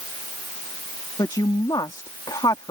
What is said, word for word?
But you must cut her.